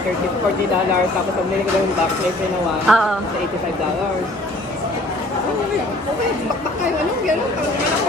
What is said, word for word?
forty dollars, tapos pag nilagay ko lang yung box life na nawa, sa eighty-five dollars. Okay, okay. Bakbak kayo, anong gano'n?